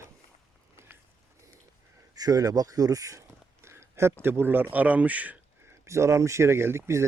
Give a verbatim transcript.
Şöyle bakıyoruz. Hep de buralar aranmış. Biz aranmış yere geldik. Biz de